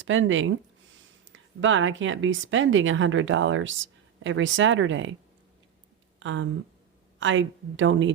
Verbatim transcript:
spending, but I can't be spending one hundred dollars every Saturday. Um, I don't need